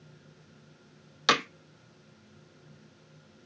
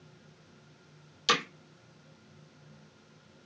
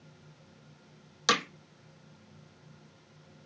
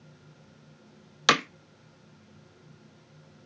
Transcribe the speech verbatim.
(no speech)